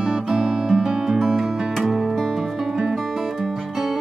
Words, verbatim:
(no speech)